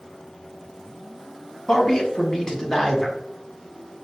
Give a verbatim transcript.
Far be it from me to deny them.